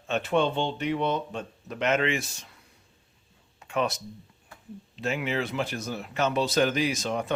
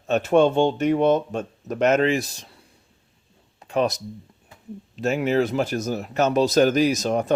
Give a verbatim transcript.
a twelve volt DeWalt, but the batteries cost dang near as much as a combo set of these, so I thought